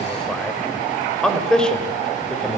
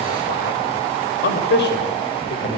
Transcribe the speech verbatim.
Unofficially, it can